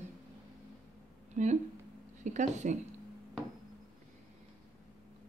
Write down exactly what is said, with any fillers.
Vendo? Fica assim.